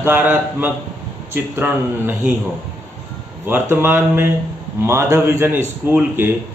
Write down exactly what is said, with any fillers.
नकारात्मक चित्रण नहीं हो। वर्तमान में माधव विजन स्कूल के